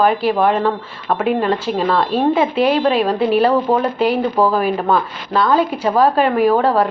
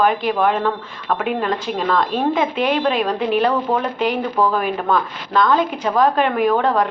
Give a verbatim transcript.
வாழ்க்கையை வாழணும் அப்படின்னு நினச்சிங்கன்னா இந்த தேய்பிறை வந்து நிலவு போல தேய்ந்து போக வேண்டுமா, நாளைக்கு செவ்வாய்க்கிழமையோட வர்ற